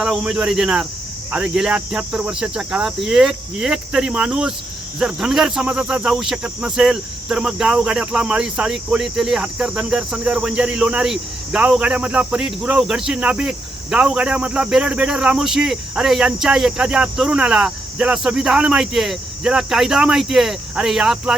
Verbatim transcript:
उमेदवारी देणार? अरे गेल्या अठ्ठ्याहत्तर वर्षाच्या काळात एक एक तरी माणूस जर धनगर समाजाचा जाऊ शकत नसेल तर मग गावगाड्यातला माळी साळी कोळी तेली हटकर धनगर सनगर वंजारी लोणारी, गावगाड्यामधला परीट गुरव घडशी नाभिक, गावगाड्यामधला बेरड बेडर रामोशी, अरे यांच्या एखाद्या तरुणाला ज्याला संविधान माहिती आहे, ज्याला कायदा माहिती आहे, अरे यातला